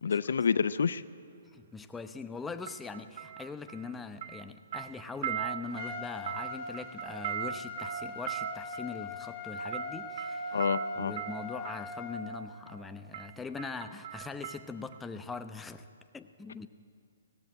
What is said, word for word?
المدرسين ما بيدرسوش. مش كويسين والله. بص يعني عايز اقول لك ان انا يعني اهلي حاولوا معايا ان انا اروح بقى، عارف انت اللي هي بتبقى ورشه تحسين ورشه تحسين الخط والحاجات دي. اه اه والموضوع خد مننا مح... يعني تقريبا انا هخلي ست تبطل الحوار ده.